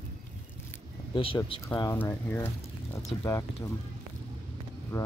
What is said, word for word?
Bishop's crown right here. That's a Bactum.